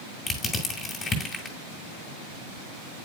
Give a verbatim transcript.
(no speech)